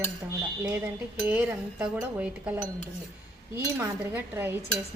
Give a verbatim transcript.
అంతా కూడా, లేదంటే హెయిర్ అంతా కూడా వైట్ కలర్ ఉంటుంది. ఈ మాదిరిగా ట్రై చేసి